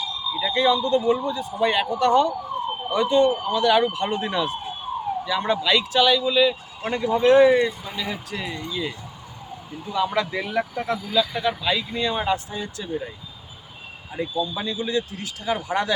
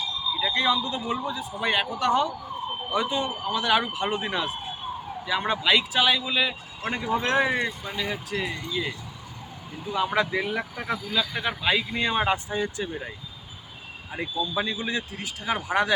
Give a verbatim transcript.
এটাকেই অন্তত বলবো যে সবাই একতা হও, হয়তো আমাদের আরও ভালো দিন আসবে। যে আমরা বাইক চালাই বলে অনেকে ভাবে মানে হচ্ছে ইয়ে, কিন্তু আমরা দেড় লাখ টাকা দু লাখ টাকার বাইক নিয়ে আমার রাস্তায় হচ্ছে বেরাই, আর এই কোম্পানিগুলো যে তিরিশ টাকার ভাড়া দেয়